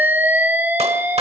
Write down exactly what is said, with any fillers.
(no speech)